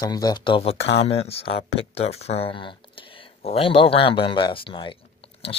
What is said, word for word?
some leftover comments I picked up from Rainbow Rambling last night.